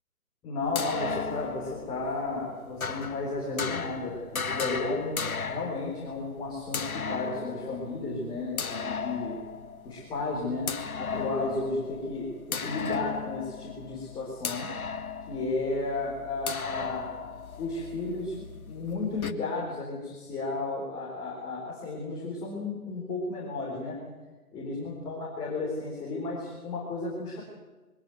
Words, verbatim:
Não, você está, você está, você não está exagerando nada. Isso daí é, realmente é um assunto que fala sobre as famílias, né? E os pais, né? Atuais hoje têm que, que lidar com esse tipo de situação, que é a, a, os filhos muito ligados à rede social, a, a, a, assim, os meus filhos são um, um pouco menores, né? Eles não estão na pré-adolescência ali, mas uma coisa puxa